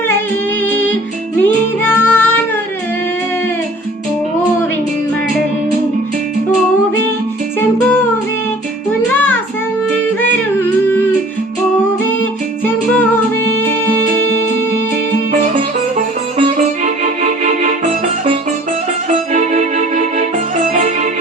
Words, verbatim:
நீரானொரு பூவின் மடல் பூவே செம்பூவே உன் வாசம் வரும் பூவே செம்பூவே